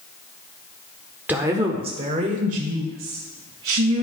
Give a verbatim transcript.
Diva was very ingenious. She